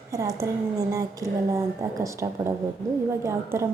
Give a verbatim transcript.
ರಾತ್ರಿ ನೆನೆ ಹಾಕಿಲ್ವಲ್ಲ ಅಂತ ಕಷ್ಟಪಡೋ ಬದಲು ಇವಾಗ ಯಾವ ಥರ